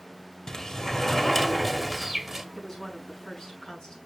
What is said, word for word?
It was one of the first constant